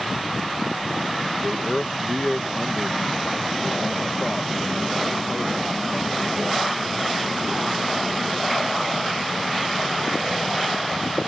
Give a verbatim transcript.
The earth reeled under me as I thought in the contemplation of my death.